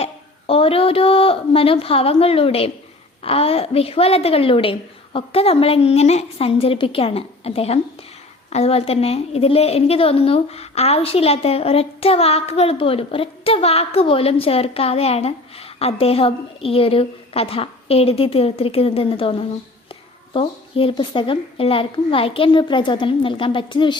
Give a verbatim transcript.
ഓരോരോ മനോഭാവങ്ങളിലൂടെയും ആ വിഹ്വലതകളിലൂടെയും ഒക്കെ നമ്മളെങ്ങനെ സഞ്ചരിപ്പിക്കുകയാണ് അദ്ദേഹം. അതുപോലെ തന്നെ ഇതിൽ എനിക്ക് തോന്നുന്നു ആവശ്യമില്ലാത്ത ഒരൊറ്റ വാക്കുകൾ പോലും ഒരൊറ്റ വാക്ക് പോലും ചേർക്കാതെയാണ് അദ്ദേഹം ഈ ഒരു കഥ എഴുതി തീർത്തിരിക്കുന്നതെന്ന് തോന്നുന്നു. അപ്പോൾ ഈ ഒരു പുസ്തകം എല്ലാവർക്കും വായിക്കാൻ ഒരു പ്രചോദനം നൽകാൻ പറ്റുന്ന വിഷയം